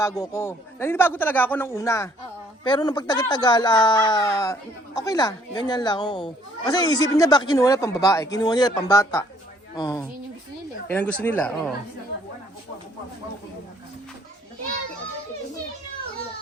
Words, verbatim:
Bago ko. Naninibago talaga ako nung una. Oo. Pero nung pagtagal-tagal, uh, okay lang. Ganyan lang, oo. Kasi isipin nila bakit kinuha nila pang babae. Kinuha nila pang bata. Oo. Yan yung gusto nila. Yan ang gusto nila, oo.